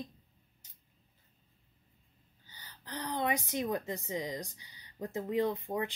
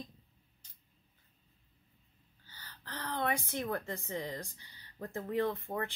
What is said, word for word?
Oh, I see what this is with the Wheel of Fortune.